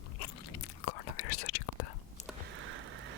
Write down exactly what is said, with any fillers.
Koronavirüs çıktı.